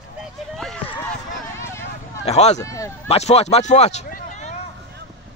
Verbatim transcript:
É rosa? É. Bate forte, bate forte.